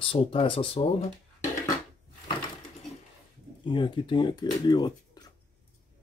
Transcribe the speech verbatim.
soltar essa solda. E aqui tem aquele outro.